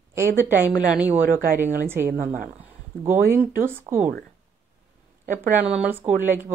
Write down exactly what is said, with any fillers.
ഏത് ടൈമിലാണ് ഈ ഓരോ കാര്യങ്ങളും ചെയ്യുന്നതെന്നാണ്. ഗോയിങ് ടു സ്കൂൾ, എപ്പോഴാണ് നമ്മൾ സ്കൂളിലേക്ക്